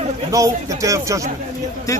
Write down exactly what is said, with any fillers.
know the day of judgment. Did